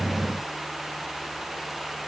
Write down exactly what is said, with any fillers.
(no speech)